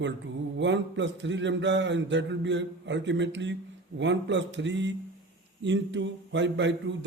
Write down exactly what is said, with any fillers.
equal to one plus three lambda, and that will be ultimately one plus three into five by two.